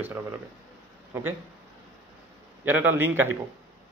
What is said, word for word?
লগে লগে। অ'কে, ইয়াত এটা লিংক আহিব,